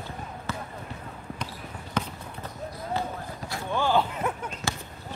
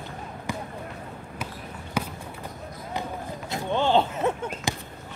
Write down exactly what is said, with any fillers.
Whoa!